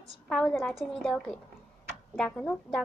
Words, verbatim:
pauză la acest videoclip. Dacă nu, dacă